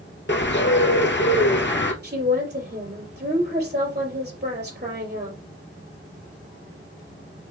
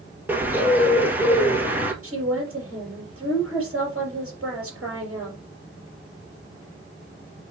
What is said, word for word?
She went to him and threw herself on his breast, crying out,